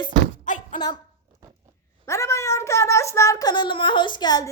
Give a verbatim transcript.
Ay anam. Merhaba arkadaşlar, kanalıma hoş geldiniz.